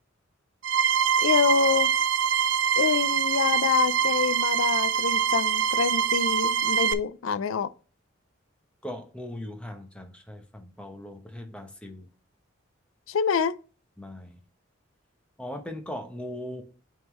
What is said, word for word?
il il ยาดาเกยมาดากรีจังเกรงจีไม่รู้อ่านไม่ออกเกาะงูอยู่ห่างจากชายฝั่งเปาโลประเทศบราซิลใช่ไหมไม่อ๋อมันเป็นเกาะงู